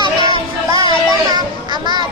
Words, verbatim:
Ama